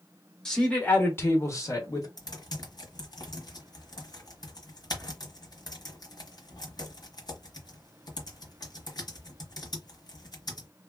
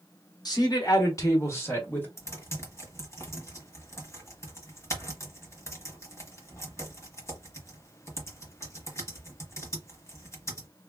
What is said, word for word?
Seated at a table set with